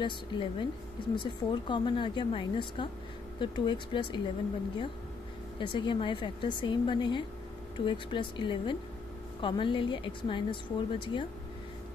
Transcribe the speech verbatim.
Plus eleven, इसमें से four common आ गया माइनस का, तो टू एक्स प्लस इलेवन बन गया। जैसे कि हमारे फैक्टर सेम बने हैं, to x plus eleven common ले लिया, x माइनस फोर बच गया।